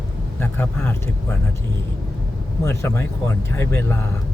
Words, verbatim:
นะครับห้าสิบกว่านาทีเมื่อสมัยก่อนใช้เวลา